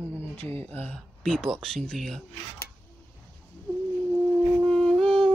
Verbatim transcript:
I'm gonna do a beatboxing video.